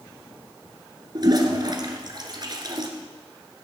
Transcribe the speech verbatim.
(no speech)